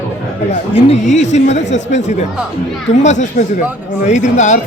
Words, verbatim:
ಅಲ್ಲ ಇನ್ನು ಈ ಸಿನಿಮಾದಲ್ಲಿ ಸಸ್ಪೆನ್ಸ್ ಇದೆ, ತುಂಬ ಸಸ್ಪೆನ್ಸ್ ಇದೆ. ಒಂದು ಐದರಿಂದ ಆರು